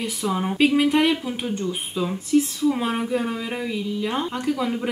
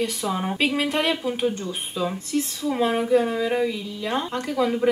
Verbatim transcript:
che sono pigmentati al punto giusto, si sfumano che è una meraviglia, anche quando